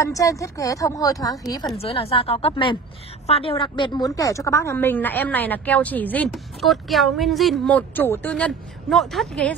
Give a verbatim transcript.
Phần trên thiết kế thông hơi thoáng khí, phần dưới là da cao cấp mềm. Và điều đặc biệt muốn kể cho các bác nhà mình là em này là keo chỉ zin, cột kèo nguyên zin, một chủ tư nhân, nội thất ghế